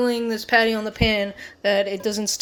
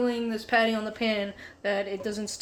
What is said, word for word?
this patty on the pan that it doesn't stick.